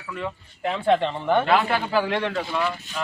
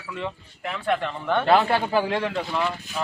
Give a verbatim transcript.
Time శాతం ఉందా? Time శాతం పెద్ద లేదండి అసలు.